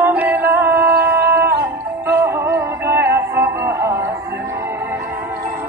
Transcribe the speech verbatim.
मिला तो हो गया सब हासिल।